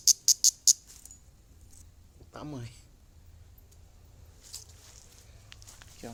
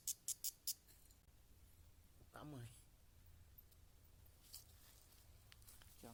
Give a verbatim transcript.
tám mươi.